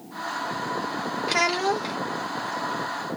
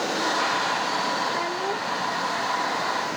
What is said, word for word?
Mommy?